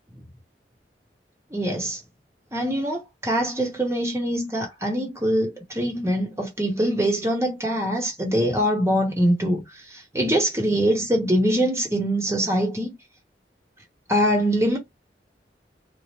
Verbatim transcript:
Yes. And you know, caste discrimination is the unequal treatment of people based on the caste they are born into. It just creates the divisions in society and limits